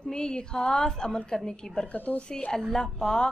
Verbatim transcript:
में ये खास अमल करने की बरकतों से अल्लाह पाक